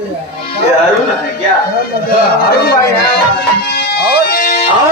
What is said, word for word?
ये अरुण है क्या? अरुण भाई है। और